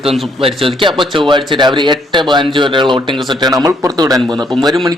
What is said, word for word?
പരിശോധിക്കുക. അപ്പോൾ ചൊവ്വാഴ്ച രാവിലെ എട്ട് പതിനഞ്ച് വരെയുള്ള വോട്ടിംഗ് റിസൾട്ടാണ് നമ്മൾ പുറത്തുവിടാൻ പോകുന്നത്. അപ്പം വരും മണി